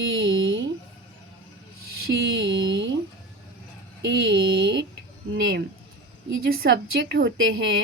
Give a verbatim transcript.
she, it, name। ये जो subject होते हैं